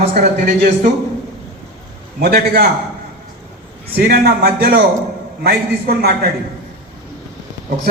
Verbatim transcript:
నమస్కారం తెలియజేస్తూ మొదటగా సీనన్న మధ్యలో మైక్ తీసుకొని మాట్లాడి